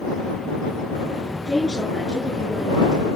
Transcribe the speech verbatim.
Change the legend if you really want to.